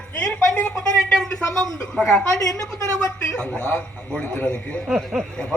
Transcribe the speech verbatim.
ನೀರು ಪಂಡಿನ ಪುತ್ತರ ಎಂಟೆ ಉಂಟು ಸಮ ಉಂಟು ಅದು ಎನ್ನ ಪುತ್ತರ ಬತ್ತು